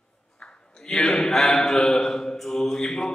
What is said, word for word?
and uh, to improve